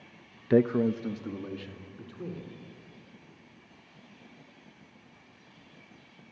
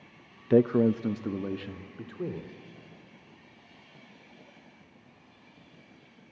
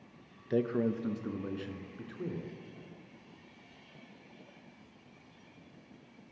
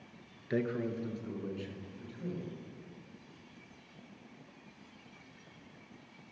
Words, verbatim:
Take, for instance, the relation between